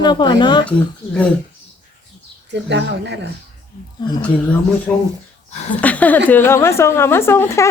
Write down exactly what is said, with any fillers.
เนาะพ่อเนาะคือเลยถือดังเอาหน้าล่ะถือเอามาส่งถือเอามาส่งเอามาส่งแท้